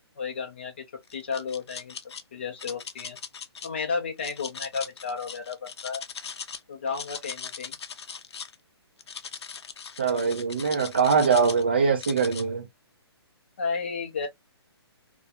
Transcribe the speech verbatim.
वही गर्मियों की छुट्टी चालू हो जाएगी सबकी जैसे होती हैं, तो मेरा भी कहीं घूमने का विचार वगैरह बन रहा है, तो जाऊँगा कहीं न कहीं। अच्छा भाई घूमने का, कहाँ जाओगे भाई ऐसी गर्मी में? भाई ग